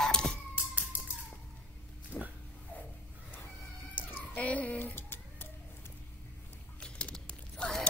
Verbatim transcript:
Uh-huh.